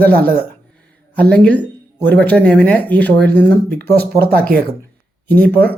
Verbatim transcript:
അതല്ല നല്ലത്. അല്ലെങ്കിൽ ഒരുപക്ഷെ നെവിനെ ഈ ഷോയിൽ നിന്നും ബിഗ് ബോസ് പുറത്താക്കിയേക്കും. ഇനിയിപ്പോൾ